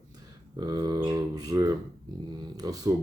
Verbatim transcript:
вже особи